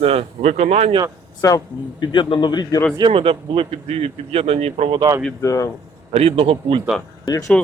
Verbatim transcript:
виконання. Все під'єднано в рідні роз'єми, де були під'єднані провода від рідного пульта. Якщо